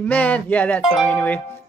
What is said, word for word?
Man, yeah, that song anyway.